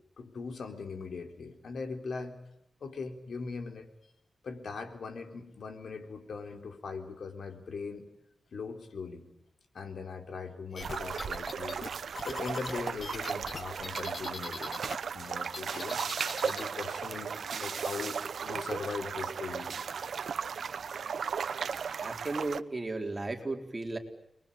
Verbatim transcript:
to do something immediately. And I reply, okay, give me a minute. But that one, it, one minute would turn into five because my brain loads slowly. And then I try to multitask like you, but end up doing everything half and confusing everyone. And honestly, Shiva, I'll be questioning like how you survive this daily. Afternoon in your life would feel like